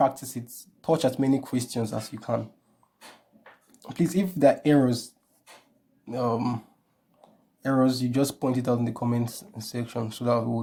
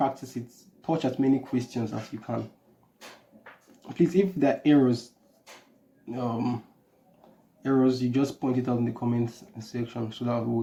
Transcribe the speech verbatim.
practice it. Touch as many questions as you can. Please, if there are errors, um, errors, you just point it out in the comments section so that we'll